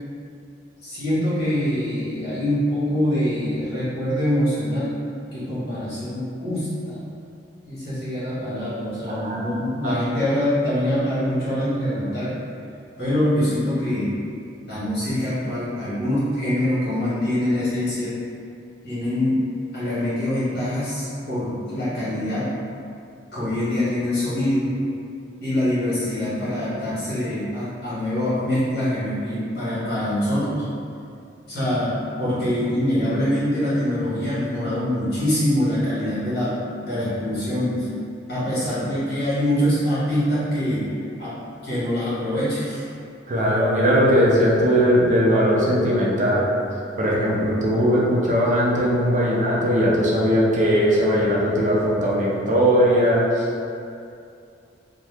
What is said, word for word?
Siento que hay un poco de recuerdo emocional que comparación justa. Esa sería la palabra. O sea, no- la gente ahora también habla mucho ahora de instrumental, pero yo siento que la música actual, algunos géneros que aún mantienen la esencia, tienen, le han metido ventajas por la calidad que hoy en día tiene el sonido y la diversidad para adaptarse a, a nuevas mezclas y, y para, para nosotros. O sea, porque innegablemente la tecnología ha mejorado muchísimo la calidad de la, de las producciones, a pesar de que hay muchos artistas que, a- que no las aprovechan. Claro, mira lo que decías tú del, del valor sentimental. Por ejemplo, tú escuchabas antes un vallenato y ya tú sabías que ese vallenato te iba a contar una historia,